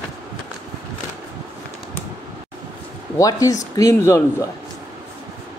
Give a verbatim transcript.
What is crimson joy?